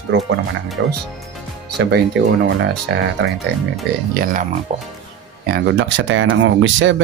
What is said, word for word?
grupo naman ang loss. Sa twenty-one wala sa thirty-nine. Yan lamang po. Yan, good luck sa tayo ng August seven.